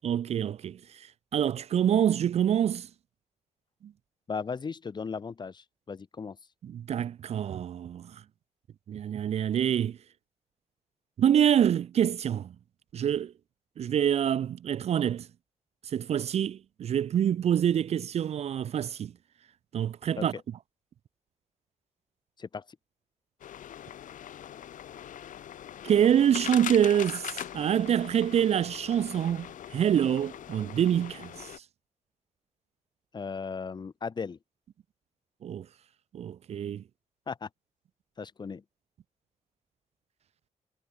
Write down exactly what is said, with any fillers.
Ok, ok. Alors, tu commences, je commence? Bah, vas-y, je te donne l'avantage. Vas-y, commence. D'accord. Allez, allez, allez, allez. Première question. Je, je vais euh, être honnête. Cette fois-ci, je vais plus poser des questions euh, faciles. Donc, Ok, prépare-toi. c'est parti. Quelle chanteuse a interprété la chanson Hello en deux mille quinze? Euh, Adèle, Oh, ok. ça je connais.